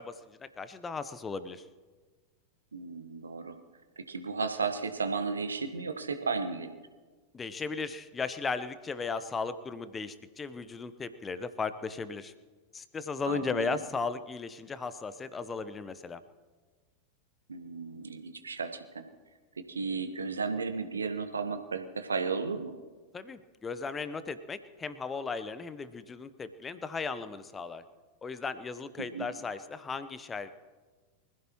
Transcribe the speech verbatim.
basıncına karşı daha hassas olabilir. Hımm, doğru. Peki bu hassasiyet zamanla değişir mi yoksa hep aynı mı gelir? Değişebilir. Yaş ilerledikçe veya sağlık durumu değiştikçe vücudun tepkileri de farklılaşabilir. Stres azalınca veya Anladım. sağlık iyileşince hassasiyet azalabilir mesela. Hımm, ilginçmiş gerçekten. Peki gözlemlerimi bir yere not almak pratikte faydalı olur mu? Tabii gözlemlerini not etmek hem hava olaylarını hem de vücudun tepkilerini daha iyi anlamanı sağlar. O yüzden yazılı Hı kayıtlar hı. sayesinde hangi işaret